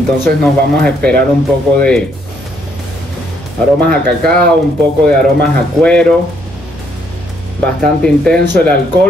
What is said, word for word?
Entonces nos vamos a esperar un poco de aromas a cacao, un poco de aromas a cuero, bastante intenso el alcohol.